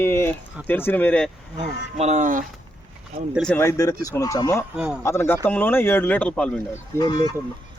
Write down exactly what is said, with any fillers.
తెలిసిన వేరే మన తెలిసిన రైతు దగ్గర తీసుకొని వచ్చాము. అతను గతంలోనే ఏడు లీటర్లు పాలు పిండాడు. ఏడు లీటర్లు